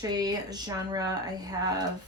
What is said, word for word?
genre, I have